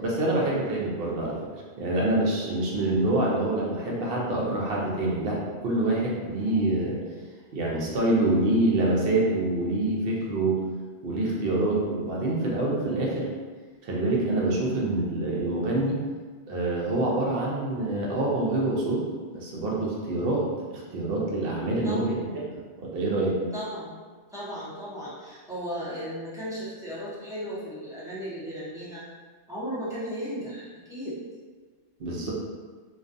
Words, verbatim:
بس أنا باحب تامر برضه على فكرة، يعني أنا مش مش من النوع اللي هو باحب حد أكره حد تاني، لأ، كل واحد ليه يعني ستايله وليه لمساته وليه فكره وليه اختياراته، وبعدين في الأول وفي الآخر خلّي بالِك أنا باشوف إن ال المغني آآ هو عبارة عن آه موهبة وصوت، بس برضه اختيارات، اختيارات للأعمال اللي هو طبعًا. بيعملها والّا إيه رأيِك؟ طبعًا، طبعًا، طبعًا. هو إن ما كانش اختياراته حلوة في الأغاني اللي بيغنيها، عمره ما كان هينجح أكيد. بالضبط.